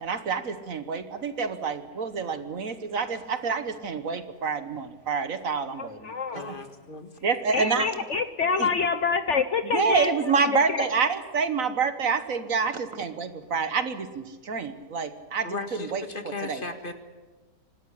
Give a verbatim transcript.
And I said, I just can't wait. I think that was like, what was it, like Wednesday? So I just, I said, I just can't wait for Friday morning. Friday, that's all I'm waiting. Oh, that's, and I, it fell on your birthday. Put your yeah, it was my birthday. I didn't say my birthday. I said, yeah, I just can't wait for Friday. I needed some strength. Like, I just couldn't wait for today.